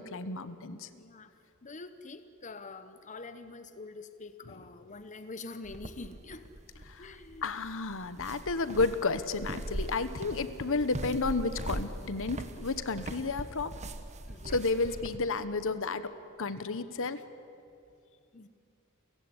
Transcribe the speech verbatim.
climb mountains. Yeah. Do you think um all animals would speak uh, one language or many? Ah, that is a good question actually. I think it will depend on which continent, which country they are from. So they will speak the language of that country itself.